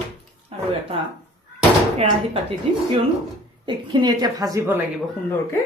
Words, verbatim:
আৰু এটা কেৰাহী পাতি দিম, কিয়নো এইখিনি এতিয়া ভাজিব লাগিব সুন্দৰকৈ।